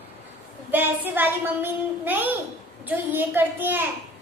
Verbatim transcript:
वैसे वाली मम्मी नहीं जो ये करती हैं।